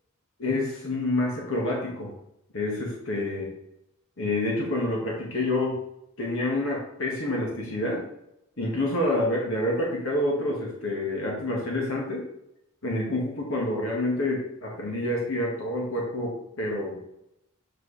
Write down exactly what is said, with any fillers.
Es más acrobático, es este, eh, de hecho cuando lo practiqué yo tenía una pésima elasticidad, incluso de haber, de haber practicado otros este, artes marciales antes, en el Kung Fu fue cuando realmente aprendí a estirar todo el cuerpo, pero